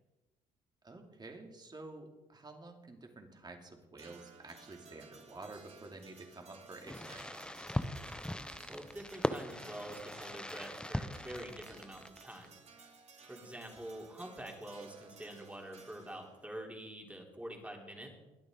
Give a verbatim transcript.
Okay, so how long can different types of whales actually stay underwater before they need to come up for air? Well, different kinds of whales can hold their breath for very different amounts of time. For example, humpback whales can stay underwater for about thirty to forty-five minutes,